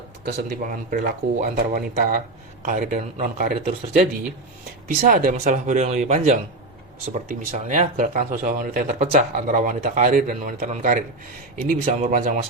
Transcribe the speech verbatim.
kesentimbangan perilaku antar wanita karir dan non-karir terus terjadi, bisa ada masalah baru yang lebih panjang, seperti misalnya gerakan sosial wanita yang terpecah antara wanita karir dan wanita non-karir. Ini bisa memperpanjang masalah